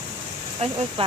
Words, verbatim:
Oy, oy,